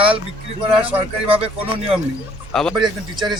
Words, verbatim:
চাল বিক্রি করার সরকারিভাবে কোনো নিয়ম নেই। আবার একজন টিচার